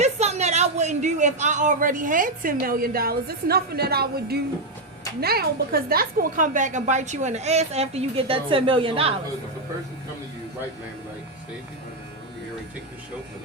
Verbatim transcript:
It's something that I wouldn't do if I already had ten million dollars. It's nothing that I would do now because that's going to come back and bite you in the ass after you get that so, ten million dollars. So if a person come to you, right, man, like, Stacey, you're going to take the chauffeur.